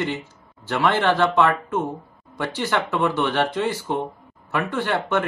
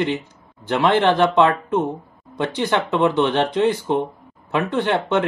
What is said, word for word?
जमाई राजा part two पच्चीस अक्टूबर दो हज़ार चौबीस को फन टू ऐप पर